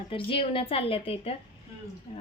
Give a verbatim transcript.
तर जेवण चालल्यात इथं